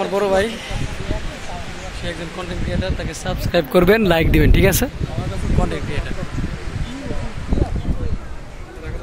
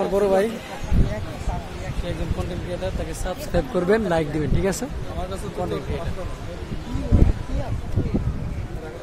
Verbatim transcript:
আমার বড় ভাই সে একজন কন্টেন্ট ক্রিয়েটার, তাকে সাবস্ক্রাইব করবেন, লাইক দিবেন, ঠিক আছে? Content creator